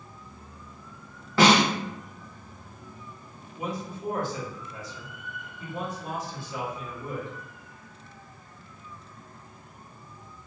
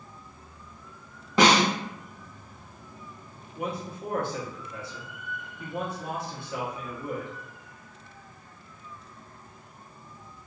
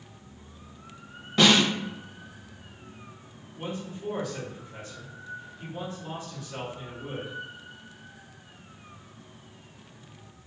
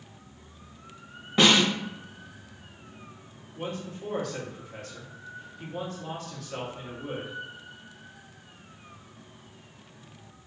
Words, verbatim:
Once before, said the professor, he once lost himself in a wood.